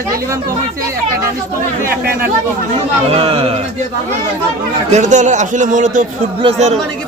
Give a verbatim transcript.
আসলে মূলত food blogger